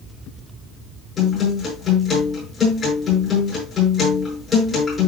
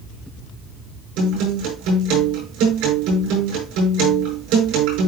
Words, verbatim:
(no speech)